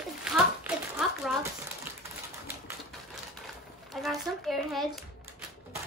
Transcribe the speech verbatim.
It's Pop, it's Pop Rocks. I got some Airheads.